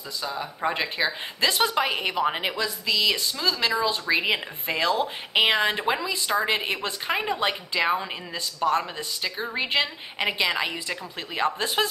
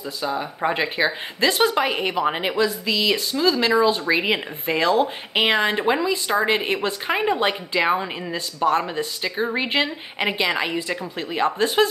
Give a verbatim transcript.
this uh, project here. This was by Avon, and it was the Smooth Minerals Radiant Veil. And when we started, it was kind of like down in this bottom of the sticker region. And again, I used it completely up. This was